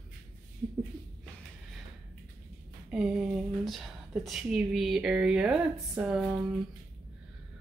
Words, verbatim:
And the T V area, it's um